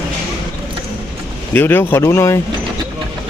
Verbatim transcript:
เดี๋ยวเดี๋ยวขอดูหน่อย